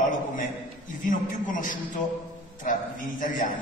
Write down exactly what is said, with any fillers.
Lo come il vino più conosciuto tra i vini italiani